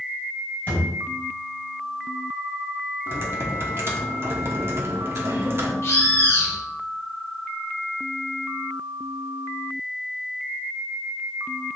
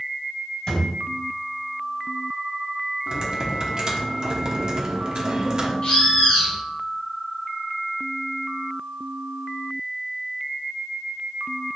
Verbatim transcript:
(no speech)